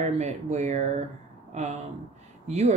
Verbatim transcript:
environment where um, you are